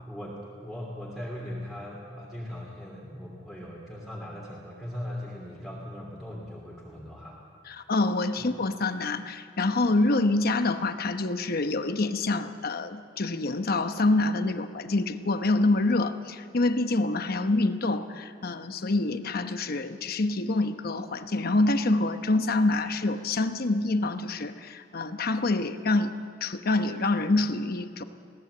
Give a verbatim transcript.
我我我在瑞典它，啊，经常现在我们会有蒸桑拿的情况，蒸桑拿就是你只要坐那儿不动，你就会出很多汗。哦，我听过桑拿，然后热瑜伽的话，它就是有一点像呃，就是营造桑拿的那种环境，只不过没有那么热，因为毕竟我们还要运动，呃，所以它就是只是提供一个环境，然后但是和蒸桑拿是有相近的地方，就是嗯、呃它会让你处让你让人处于一种